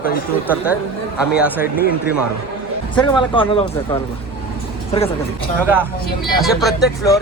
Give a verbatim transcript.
इथून उतरत आहे, आम्ही या साईडनी एंट्री मारू. सर का मला कॉर्नरला बसतोय, कॉर्नरला सर का सर का बघा असे प्रत्येक फ्लोअर